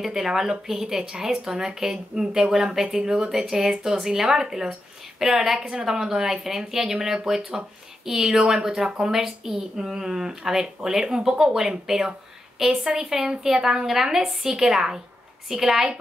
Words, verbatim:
te lavas los pies y te echas esto, no es que te huelan peste y luego te eches esto sin lavártelos, pero la verdad es que se nota un montón la diferencia. Yo me lo he puesto y luego me he puesto las Converse y mmm, a ver, oler un poco huelen, pero esa diferencia tan grande sí que la hay, sí que la hay.